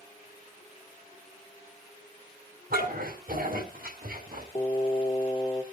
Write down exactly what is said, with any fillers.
(no speech)